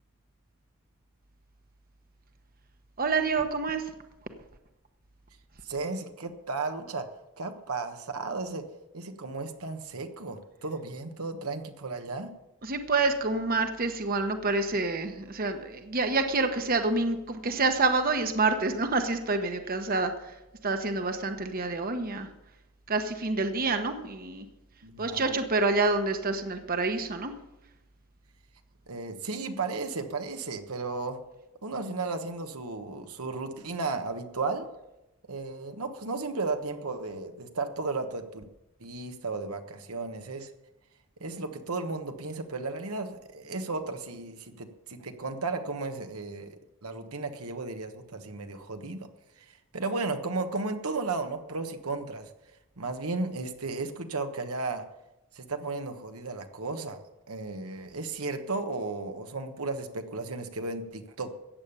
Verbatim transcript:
Hola Diego, ¿cómo es? Ceci, ¿qué tal, Lucha? ¿Qué ha pasado? Ese, ese cómo es tan seco. ¿Todo bien? ¿Todo tranqui por allá? Sí, pues, como un martes igual no parece, o sea, ya, ya quiero que sea domingo, que sea sábado y es martes, ¿no? Así estoy medio cansada. Estaba haciendo bastante el día de hoy, ya casi fin del día, ¿no? Y pues chocho, Ya. pero allá donde estás en el paraíso, ¿no? Eh, sí, parece, parece, pero uno al final haciendo su, su rutina habitual, eh, no, pues no siempre da tiempo de, de estar todo el rato de turista o de vacaciones. Es, es lo que todo el mundo piensa, pero la realidad es otra. Si, si te, si te contara cómo es eh, la rutina que llevo, dirías, puta, así medio jodido. Pero bueno, como, como en todo lado, ¿no? Pros y contras. Más bien, este, he escuchado que allá se está poniendo jodida la cosa. Eh, ¿es cierto o, o son puras especulaciones que veo en TikTok?